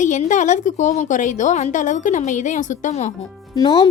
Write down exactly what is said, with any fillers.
எந்த அளவுக்கு கோபம் குறையுதோ அந்த அளவுக்கு நம்ம இதயம் சுத்தமாகும். நோம்பு